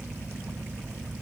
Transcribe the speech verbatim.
(no speech)